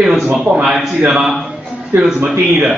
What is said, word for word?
电流怎么泵来？记得吗？电流怎么定义的？